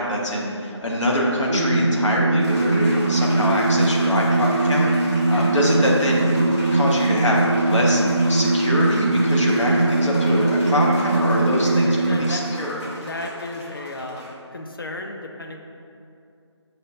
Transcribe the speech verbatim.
that's in another country entirely, but they're able to somehow access your iCloud account, um, doesn't that then cause you to have less security because you're backing things up to a, a cloud account, or are those things pretty That secure? that is a uh, concern depending